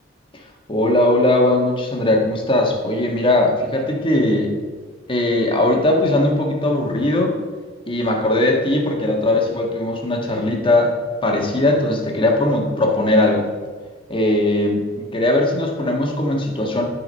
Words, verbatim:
Hola, hola, buenas noches Andrea, ¿cómo estás? Oye, mira, fíjate que eh, ahorita pues ando un poquito aburrido y me acordé de ti porque la otra vez igual tuvimos una charlita parecida, entonces te quería promo- proponer algo. Eh, quería ver si nos ponemos como en situación.